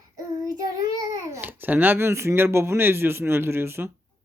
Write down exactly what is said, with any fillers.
Sen ne yapıyorsun? Sünger Bob'unu eziyorsun, öldürüyorsun.